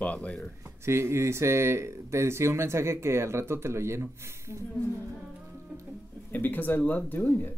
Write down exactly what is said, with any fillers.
bought later. Sí, y dice, te decía un mensaje que al rato te lo lleno. And because I love doing it.